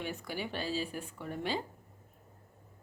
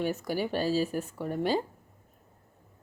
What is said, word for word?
వేసుకొని ఫ్రై చేసేసుకోవడమే.